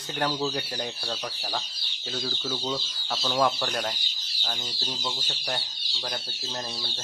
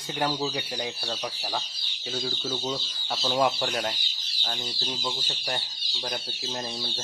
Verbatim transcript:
gram गुळ घेतलेला आहे एक हजार पाचशेला, किलो दीड किलो गुळ आपण वापरलेला आहे आणि तुम्ही बघू शकताय बऱ्यापैकी मॅनेजमेंट